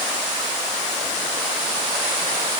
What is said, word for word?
(no speech)